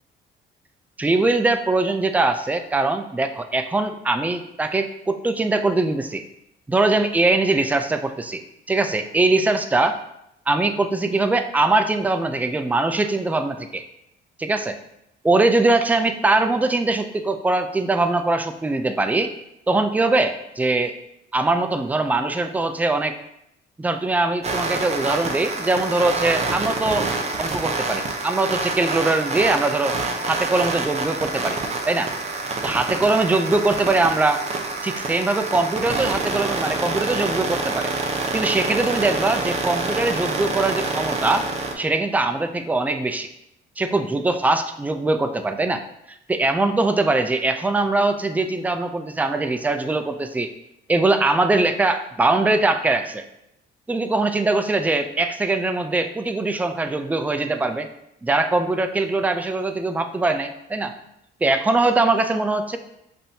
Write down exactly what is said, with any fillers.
Free will দেওয়ার প্রয়োজন যেটা আছে, কারণ দেখো এখন আমি তাকে কত চিন্তা করতে দিতেছি। ধরো যে আমি এআই নিয়ে যে রিসার্চটা করতেছি, ঠিক আছে, এই রিসার্চটা আমি করতেছি কিভাবে, আমার চিন্তা ভাবনা থেকে, একজন মানুষের চিন্তা ভাবনা থেকে, ঠিক আছে। ওরে যদি হচ্ছে আমি তার মতো চিন্তা শক্তি করার চিন্তা ভাবনা করার শক্তি দিতে পারি, তখন কি হবে যে আমার মতন ধরো মানুষের তো হচ্ছে অনেক, ধর তুমি, আমি তোমাকে একটা উদাহরণ দিই, যেমন ধরো হচ্ছে আমরা তো অঙ্ক করতে পারি, আমরা তো হচ্ছে ক্যালকুলেটর দিয়ে আমরা ধরো হাতে কলমে যোগ বিয়োগ করতে পারি, তাই না? হাতে কলমে যোগ বিয়োগ করতে পারি আমরা, ঠিক সেম ভাবে কম্পিউটার তো হাতে কলমে মানে কম্পিউটার যোগ বিয়োগ করতে পারে, কিন্তু সেক্ষেত্রে তুমি দেখবা যে কম্পিউটারে যোগ বিয়োগ করার যে ক্ষমতা সেটা কিন্তু আমাদের থেকে অনেক বেশি, সে খুব দ্রুত ফাস্ট যোগ বিয়োগ করতে পারে, তাই না? তো এমন তো হতে পারে যে এখন আমরা হচ্ছে যে চিন্তা ভাবনা করতেছি, আমরা যে রিসার্চ গুলো করতেছি, এগুলো আমাদের একটা বাউন্ডারিতে আটকে রাখছে। তুমি কি কখনো চিন্তা করছিলে যে এক সেকেন্ডের মধ্যে কোটি কোটি সংখ্যার যোগ বিয়োগ হয়ে যেতে পারবে, যারা কম্পিউটার ক্যালকুলেটর আবিষ্কার করতে কেউ ভাবতে পারে নাই, তাই না? তো এখনো হয়তো আমার কাছে মনে হচ্ছে